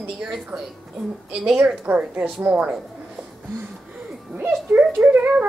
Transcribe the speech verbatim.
The earthquake, in, in the earthquake this morning. Mister